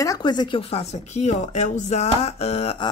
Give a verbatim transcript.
primeira coisa que eu faço aqui, ó, é usar uh, a